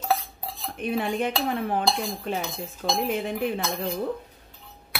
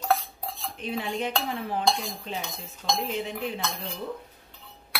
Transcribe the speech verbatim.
ఇవి నలిగాక మనం మామిడికాయ ముక్కలు యాడ్ చేసుకోవాలి, లేదంటే ఇవి నలగవు.